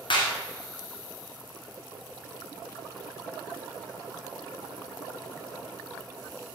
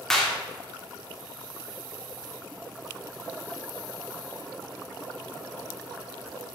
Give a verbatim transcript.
(no speech)